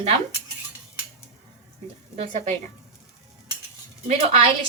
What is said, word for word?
దోశ పైన మీరు ఆయిల్